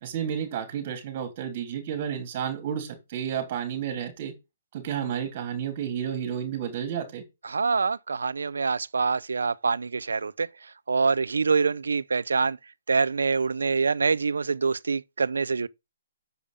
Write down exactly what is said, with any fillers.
वैसे मेरे एक आखिरी प्रश्न का उत्तर दीजिए कि अगर इंसान उड़ सकते या पानी में रहते, तो क्या हमारी कहानियों के हीरो-हीरोइन भी बदल जाते? हाँ, कहानियों में आसपास या पानी के शहर होते और हीरो हीरोइन की पहचान तैरने, उड़ने या नए जीवों से दोस्ती करने से जुड़ी।